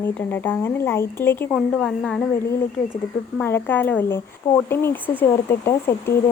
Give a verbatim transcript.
ിട്ടുണ്ട് കേട്ടോ. അങ്ങനെ ലൈറ്റിലേക്ക് കൊണ്ടുവന്നാണ് വെളിയിലേക്ക് വെച്ചത്. ഇപ്പം മഴക്കാലമല്ലേ, പോട്ടി മിക്സ് ചേർത്തിട്ട് സെറ്റ് ചെയ്ത്